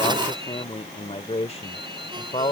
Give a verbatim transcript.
process family and migration, and follow